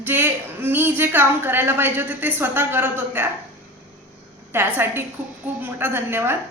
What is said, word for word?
जे मी जे काम करायला पाहिजे होते ते स्वतः करत होत्या, त्यासाठी खूप खूप मोठा धन्यवाद.